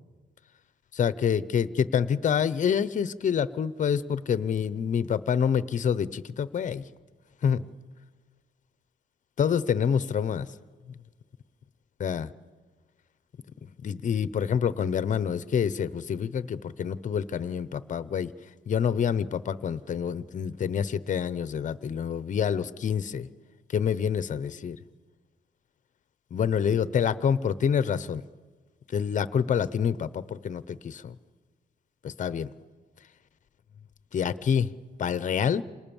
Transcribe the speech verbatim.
O sea, que, que, que tantito, ay, ay, es que la culpa es porque mi, mi papá no me quiso de chiquito, güey. Todos tenemos traumas. O sea, y, y, por ejemplo, con mi hermano, es que se justifica que porque no tuve el cariño de mi papá, güey. Yo no vi a mi papá cuando tengo, tenía siete años de edad y lo vi a los quince. ¿Qué me vienes a decir? Bueno, le digo, te la compro, tienes razón. La culpa la tiene mi papá porque no te quiso. Pues está bien. De aquí para el real.